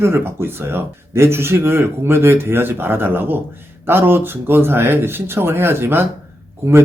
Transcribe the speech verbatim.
수수료를 받고 있어요. 내 주식을 공매도에 대여하지 말아달라고 따로 증권사에 신청을 해야지만 공매도